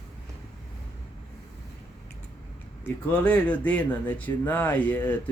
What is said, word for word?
І коли людина починає